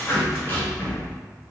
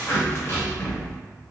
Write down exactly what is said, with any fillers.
(no speech)